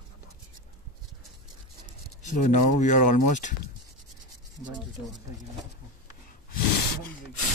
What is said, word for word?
So now we are almost